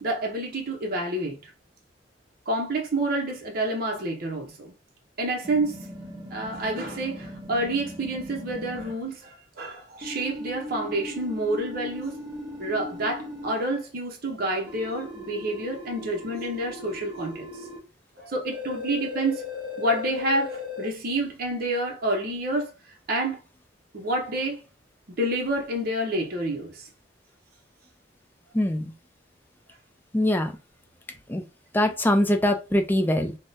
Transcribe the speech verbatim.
the ability to evaluate complex moral dis- dilemmas later also. In essence, uh, I would say early experiences where their rules shape their foundation moral values ra- that adults use to guide their behavior and judgment in their social context. So it totally depends what they have received in their early years and what they deliver in their later years. Hmm. Yeah, that sums it up pretty well.